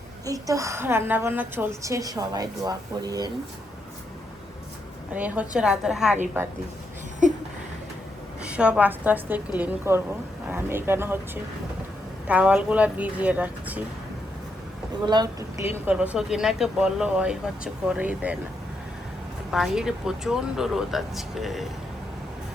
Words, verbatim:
এই তো রান্না বান্না চলছে, সবাই দোয়া করিয়েন। আর এ হচ্ছে রাতের হাঁড়ি পাতি, সব আস্তে আস্তে ক্লিন করব। আর আমি এখানে হচ্ছে টাওয়ালগুলো ভিজিয়ে রাখছি, ওগুলাও একটু ক্লিন করবো। সকিনাকে বললো ওই হচ্ছে করেই দেয় না, বাহিরে প্রচণ্ড রোদ আজকে।